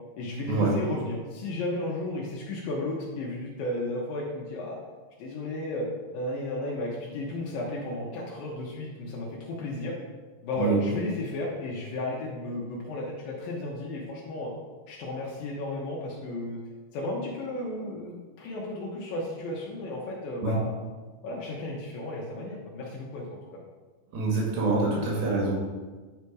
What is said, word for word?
et je vais le laisser Ouais. revenir. Si jamais un jour il s'excuse comme l'autre qui est venu t la dernière fois et qui me dit: «Ah, je suis désolé, heu, nanani nanana», il m'a expliqué et tout, on s'est appelé pendant quatre heures de suite, donc ça m'a fait trop plaisir. Bah, voilà, je vais OK. laisser faire et je vais arrêter de me me prendre la tête. Tu l'as très bien dit et franchement, heu, je te remercie énormément parce que ça m'a un petit peu, heu, pris un peu de recul sur la situation et en fait, heu, Ouais. bah, voilà, chacun est différent et à sa manière, quoi. Merci beaucoup à toi, en tout cas. Exactement, tu as tout à fait raison.